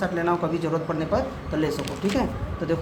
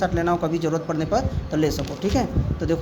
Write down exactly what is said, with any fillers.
लेना हो कभी ज़रूरत पड़ने पर तो ले सको। ठीक है, तो देखो